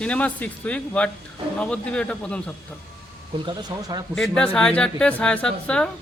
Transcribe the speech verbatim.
Cinema six week, but নবদ্বীপে এটা প্রথম সপ্তাহ। কলকাতা সহ সারা দেড়টা সাড়ে চারটে সাড়ে সাতটা